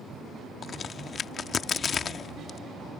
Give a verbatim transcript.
(no speech)